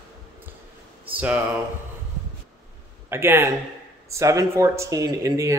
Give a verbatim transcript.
So again, seven fourteen Indiana.